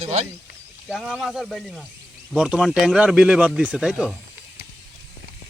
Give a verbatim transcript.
ভাই ট্যাংরা মাছ আর বেলি মাছ বর্তমান ট্যাংরা আর বিলে বাদ দিচ্ছে তাই তো